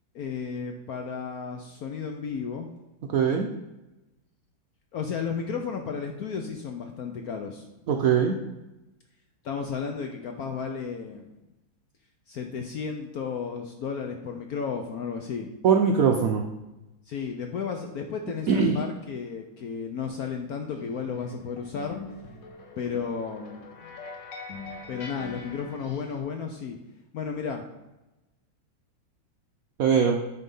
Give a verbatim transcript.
eh, para sonido en vivo. Ok, O sea, los micrófonos para el estudio sí son bastante caros. ok. Estamos hablando de que capaz vale setecientos dólares por micrófono, algo así. Por micrófono. Sí, después, vas, después tenés un par que, que no salen tanto, que igual los vas a poder usar, pero, pero nada, los micrófonos buenos, buenos sí. Bueno, mirá, Te veo.